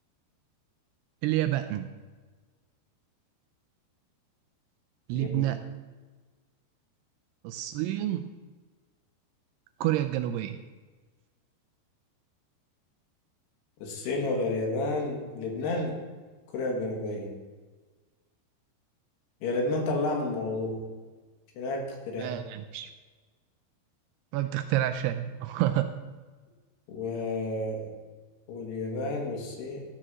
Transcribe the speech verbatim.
اليابان. لبنان. الصين. كوريا الجنوبية. الصين ولا اليابان؟ لبنان، كوريا الجنوبية. يا لبنان طلع من الموضوع، كده بتخترع. ماشي، ما بتخترع شيء. و... واليابان والصين